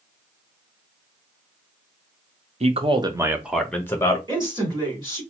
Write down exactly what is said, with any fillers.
He called at my apartment about Instantly. She